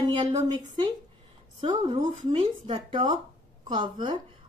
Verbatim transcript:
and yellow mixing. So roof means the top cover